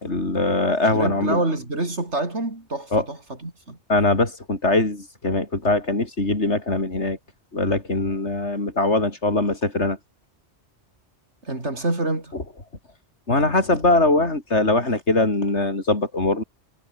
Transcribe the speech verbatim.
القهوة أنا عمري لا، ما- الاسبريسو بتاعتهم تحفه اه تحفه تحفه. أنا بس كنت عايز كمان، كنت عايز- كان نفسي يجيب لي مكنة من هناك، لكن آه، متعوضة إن شاء الله لما أسافر أنا. انت مسافر امتى؟ وأنا حسب بقى، لو احنا لو احنا كده ن- نظبط أمورنا